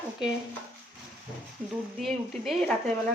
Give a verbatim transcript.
ওকে দুধ দিয়ে রুটি দিয়ে রাতের বেলা